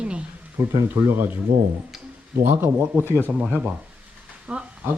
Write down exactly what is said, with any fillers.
네. 볼펜을 돌려가지고 너 아까 뭐, 어떻게 해서 한번 해봐. 어? 아,